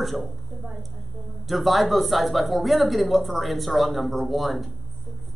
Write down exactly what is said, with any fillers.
Divide by four. Divide both sides by four. We end up getting what for our answer on number one?